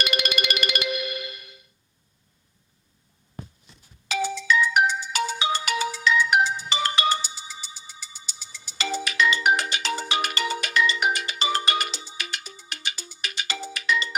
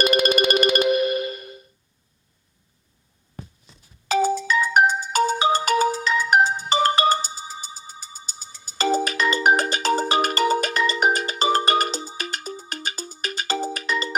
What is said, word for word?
(no speech)